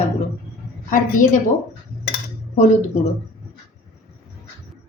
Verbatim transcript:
গুঁড়ো আর দিয়ে দেব হলুদ গুঁড়ো।